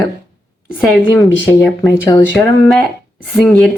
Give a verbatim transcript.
sevdiğim bir şey yapmaya çalışıyorum ve sizin geri